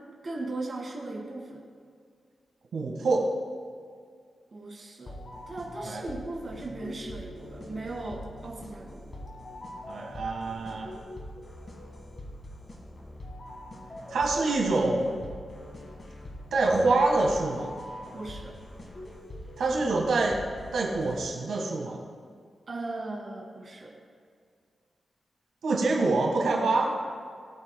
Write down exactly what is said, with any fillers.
更多像树的一部分。琥珀。不是，它它是一部分，是原始的一部分，没有二次加工。呃，它是一种带花的树吗？不是。它是一种带带果实的树吗？呃，不是。不结果，不开花。